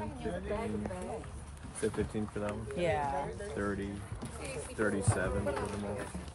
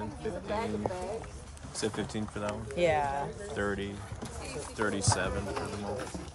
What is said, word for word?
fifteen. Say fifteen for that one? Yeah. thirty, thirty-seven for the most.